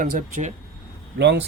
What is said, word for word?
concept છે long